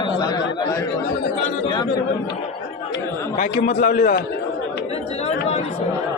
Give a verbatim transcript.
काय किंमत लावली दादा?